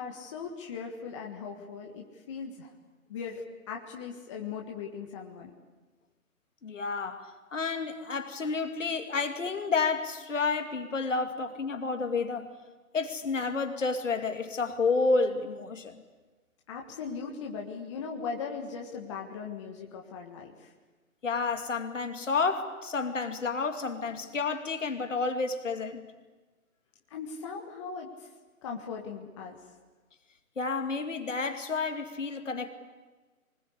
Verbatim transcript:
are so cheerful and hopeful, it feels we're actually s- uh, motivating someone. Yeah, and absolutely, I think that's why people love talking about the weather. It's never just weather, it's a whole emotion. Absolutely, buddy. You know, weather is just a background music of our life. Yeah, sometimes soft, sometimes loud, sometimes chaotic, and but always present. And somehow it's comforting us. Yeah, maybe that's why we feel connected